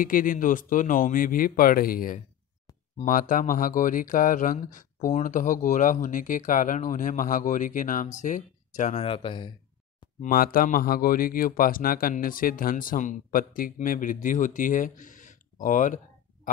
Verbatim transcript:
के दिन दोस्तों नवमी भी पड़ रही है। माता महागौरी का रंग पूर्णतः गोरा होने के कारण उन्हें महागौरी के नाम से जाना जाता है। माता महागौरी की उपासना करने से धन संपत्ति में वृद्धि होती है और